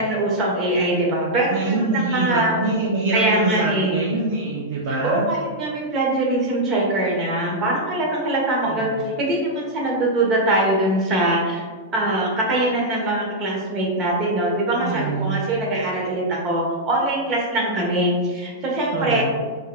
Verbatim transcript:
Ano uso ang A I, 'di ba? Pero lahat ng mga Mahihirap mahihirap kaya din nga, sa'tin eh. ngayon, eh, 'di Oo ba? nga, yun nga may plagiarism checker na. Parang halatang-halata mo hanggang Oo. hindi naman sa nagdududa tayo dun sa, ah, kakayanan ng mga ka-classmate natin 'no. 'Di ba nga sabi ko nga Mm. sa'yo nag-aaral ulit ako, online class lang kami. So siyempre Oo.